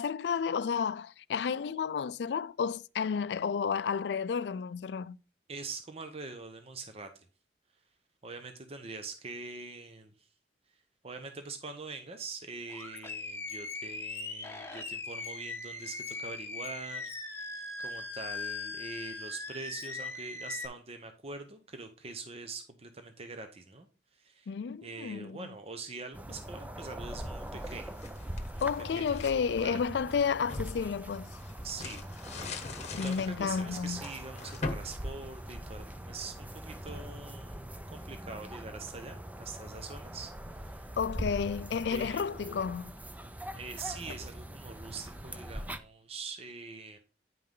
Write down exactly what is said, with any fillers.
cerca de, o sea, ¿es ahí mismo en Montserrat o, s- en- o alrededor de Montserrat? Es como alrededor de Monserrate. Obviamente tendrías que, obviamente pues cuando vengas, eh, yo te, yo te informo bien dónde es que toca averiguar, como tal, eh, los precios, aunque hasta donde me acuerdo, creo que eso es completamente gratis, ¿no? Eh, Mm. bueno, o si algo más cobran, pues algo es muy pequeño, Ok, ok, dependiendo. es bastante accesible, pues. Sí, la Me única cuestión es encanta. que sí, digamos, el transporte y todo, es un poquito complicado llegar hasta allá, hasta esas zonas, Ok, es, es- es pero rústico. eh, sí, es algo como rústico, digamos. eh,